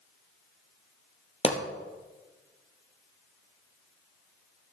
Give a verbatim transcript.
(no speech)